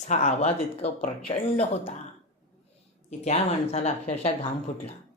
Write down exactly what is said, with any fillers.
असा आवाज इतका प्रचंड होता की त्या माणसाला अक्षरशः घाम फुटला.